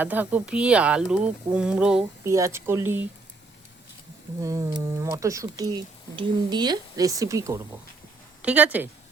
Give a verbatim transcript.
বাঁধাকপি, আলু, কুমড়ো, পেঁয়াজকলি, মটরশুঁটি, ডিম দিয়ে রেসিপি করব, ঠিক আছে।